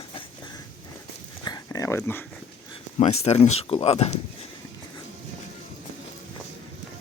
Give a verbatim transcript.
Є видно майстерня шоколада.